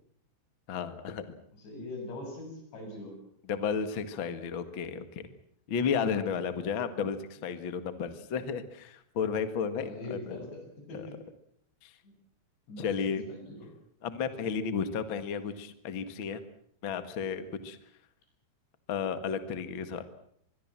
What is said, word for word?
हाँ। अच्छा, ये double six five zero. Double six five zero, okay okay. ये भी याद रहने वाला है मुझे। आप double six five zero number four five four हाँ, ये भी याद है। फाइव। डबल चलिए, सिक्स फाइव जीरो। अब मैं पहेली नहीं पूछता, पहेलियाँ कुछ अजीब सी हैं। मैं आपसे कुछ अ, अलग तरीके के सवाल